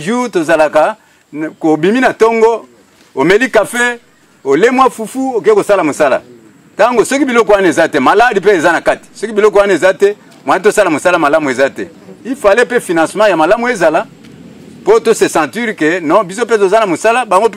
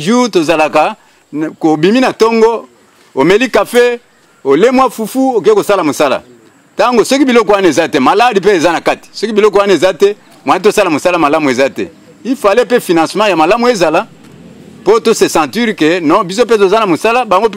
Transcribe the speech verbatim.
jour tozalaka ko bimina tongo omeli café olemwa fufu okeko sala musala tango soki biloko wana ezate maladi pe ezana kati soki biloko wana ezate mwanto sala musala malamu ezate il fallait pe financement ya malamu ezala pour to se sentir que non biso pe tozana musala bango